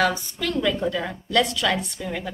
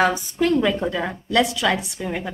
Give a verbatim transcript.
Um, screen recorder. Let's try the screen recorder.